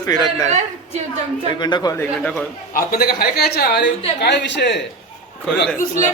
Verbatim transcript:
फिरत नाही. एक मिनिट खोल एक मिनिट खोल आतमध्ये काय काय काय विषय खोल.